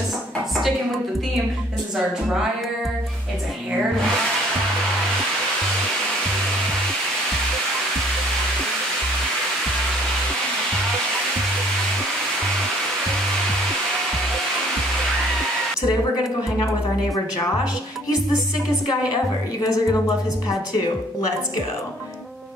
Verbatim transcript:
Just sticking with the theme, this is our dryer. It's a hair dryer. Today we're gonna go hang out with our neighbor Josh. He's the sickest guy ever. You guys are gonna love his pad too. Let's go.